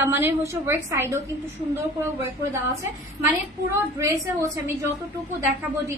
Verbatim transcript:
মানে হচ্ছে ওয়ার্ক সাইডও কিন্তু সুন্দর করে ওয়ার্ক করে দেওয়া আছে। মানে পুরো ড্রেসে হচ্ছে আমি যতটুকু দেখাবো